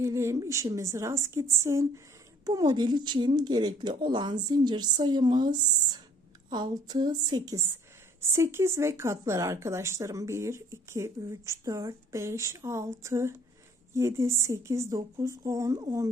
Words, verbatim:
İşimiz rast gitsin. Bu model için gerekli olan zincir sayımız altı, sekiz. sekiz ve katlar arkadaşlarım. bir, iki, üç, dört, beş, altı, yedi, sekiz, dokuz, on, on bir.